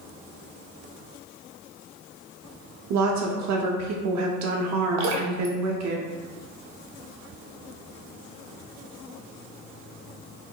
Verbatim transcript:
Lots of clever people have done harm and been wicked.